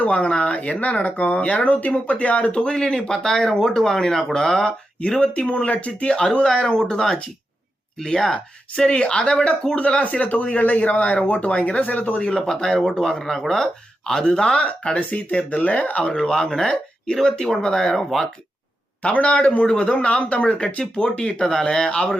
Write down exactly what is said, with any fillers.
வாங்கினா என்ன நடக்கும்? இருநூத்தி முப்பத்தி ஆறு தொகுதியில நீ பத்தாயிரம் ஓட்டு வாங்கினா கூட இருபத்தி மூணு லட்சத்தி அறுபதாயிரம் ஓட்டு தான் ஆச்சு இல்லையா? சரி, அதை விட கூடுதலா சில தொகுதிகளில் இருபதாயிரம் ஓட்டு வாங்கிற, சில தொகுதிகளில் பத்தாயிரம் ஓட்டு வாங்குறனா கூட அதுதான் கடைசி தேர்தலில் அவர்கள் வாங்கின இருபத்தி ஒன்பதாயிரம் வாக்கு. தமிழ்நாடு முழுவதும் நாம் தமிழர் கட்சி போட்டியிட்டதால அவர்கள்